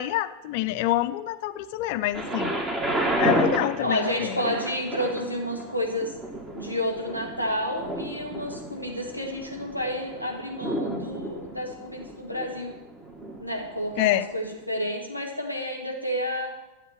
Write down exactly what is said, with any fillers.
Yeah, também, né, eu amo o Natal brasileiro, mas assim, é legal Então, a também, gente assim. pode introduzir umas coisas de outro Natal e umas comidas que a gente não vai abrir mão do das comidas do Brasil, né, colocar umas É. coisas diferentes, mas também ainda ter a